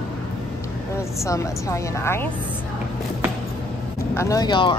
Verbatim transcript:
There's some Italian ice. I know y'all